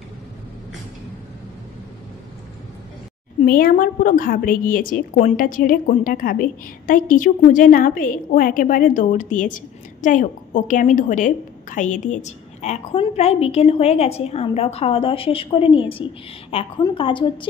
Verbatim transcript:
মেয়ে আমার পুরো ঘাবড়ে গিয়েছে, কোনটা ছেড়ে কোনটা খাবে, তাই কিছু খুঁজে না পেয়ে ও একেবারে দৌড় দিয়েছে। যাই হোক, ওকে আমি ধরে খাইয়ে দিয়েছি। এখন প্রায় বিকেল হয়ে গেছে, আমরাও খাওয়া দাওয়া শেষ করে নিয়েছি। এখন কাজ হচ্ছে